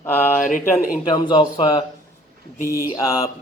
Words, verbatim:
uh, written in terms of uh, the uh,